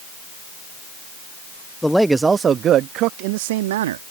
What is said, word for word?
The leg is also good cooked in the same manner.